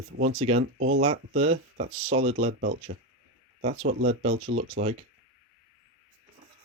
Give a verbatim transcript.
Once again, all that there, that's solid Leadbelcher. That's what Leadbelcher looks like.